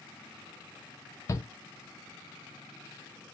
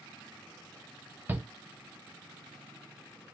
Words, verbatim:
(no speech)